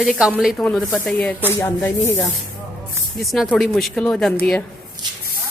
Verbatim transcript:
ਜੇ ਕੰਮ ਲਈ ਤੁਹਾਨੂੰ ਤਾਂ ਪਤਾ ਹੀ ਹੈ ਕੋਈ ਆਉਂਦਾ ਹੀ ਨਹੀਂ ਹੈਗਾ, ਜਿਸ ਨਾਲ ਥੋੜੀ ਮੁਸ਼ਕਿਲ ਹੋ ਜਾਂਦੀ ਹੈ।